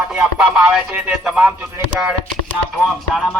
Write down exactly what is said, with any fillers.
આપવામાં આવે છે તે તમામ ચૂંટણી કાર્ડ ના ફોર્મ શાળામાં